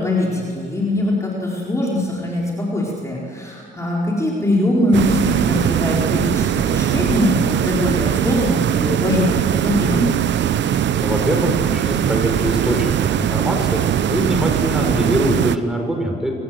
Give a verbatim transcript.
политики, и мне вот как-то сложно сохранять спокойствие. А какие приемы помогают решения этого сложности и уважения? Во-первых, проверьте источник информации, вы внимательно анализируете выдержанные аргументы.